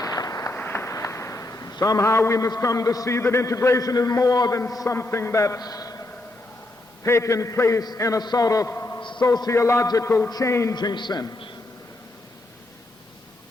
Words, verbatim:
Somehow we must come to see that integration is more than something that's taken place in a sort of sociological changing sense.